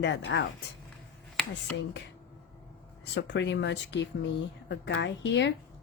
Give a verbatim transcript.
that out, I think. So pretty much give me a guide here